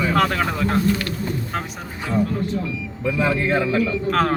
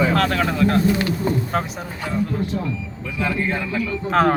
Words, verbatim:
ആ അതെ കണ്ടത് കാപ്പി സാർ